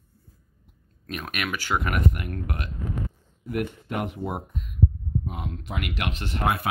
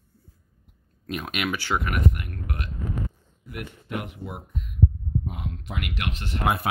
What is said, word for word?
you know, amateur kind of thing, but this does work um, for any dumps. This is how I find